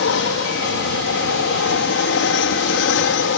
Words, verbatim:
(no speech)